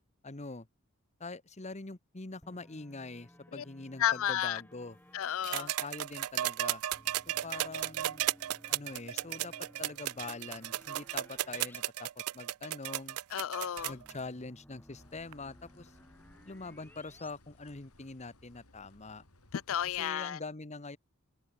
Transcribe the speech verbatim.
Ano, ta sila rin yung pinakamaingay sa Hmm, paghingi ng tama. pagbabago, Oo. parang tayo din talaga. So, parang ano, eh, so dapat talaga balance, hindi dapat tayo natatakot magtanong, Oo. mag-challenge ng sistema, tapos lumaban para sa kung ano yung tingin natin na tama. Totoo Kasi ang 'yan. dami na ngay